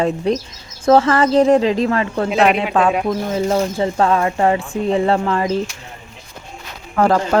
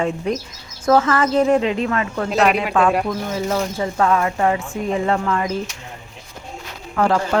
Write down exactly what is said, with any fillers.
ಇದ್ವಿ. ಸೊ ಹಾಗೇನೆ ರೆಡಿ ಮಾಡ್ಕೊಂತಾರೆ. ಪಾಪುನು ಎಲ್ಲ ಒಂದು ಸ್ವಲ್ಪ ಆಟ ಆಡಿಸಿ ಎಲ್ಲ ಮಾಡಿ ಅವ್ರ ಅಪ್ಪ